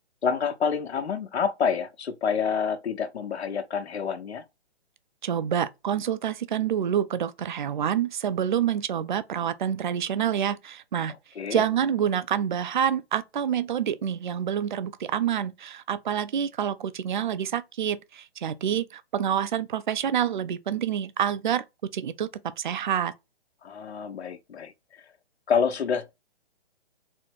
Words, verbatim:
Langkah paling aman apa ya supaya tidak membahayakan hewannya? Coba konsultasikan dulu ke dokter hewan sebelum mencoba perawatan tradisional ya. Nah, Oke, jangan gunakan bahan atau metode nih yang belum terbukti aman, apalagi kalau kucingnya lagi sakit. Jadi, pengawasan profesional lebih penting nih agar kucing itu tetap sehat. ah, baik baik. Kalau sudah